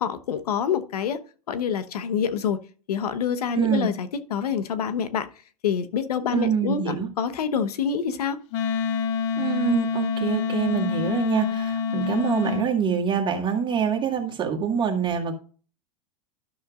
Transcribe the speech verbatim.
họ cũng có một cái, ơ, gọi như là, trải nghiệm rồi, thì họ đưa ra những cái lời Ừm. giải thích đó về dành cho ba mẹ bạn, thì biết đâu ba mẹ Ừm, mình cũng cảm hiểu. có thay đổi suy nghĩ thì sao? Ừm, ô kê, ô kê, mình hiểu rồi nha. Mình cảm ơn bạn rất là nhiều nha, bạn lắng nghe mấy cái tâm sự của mình nè và